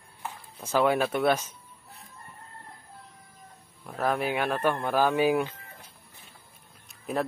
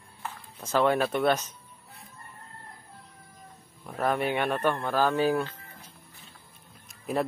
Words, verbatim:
Pasaway na tugas. Maraming ano to, maraming pinag